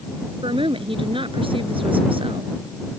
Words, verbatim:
For a moment he did not perceive this was himself.